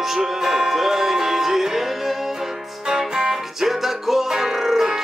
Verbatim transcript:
Уже-то не делят где-то корки.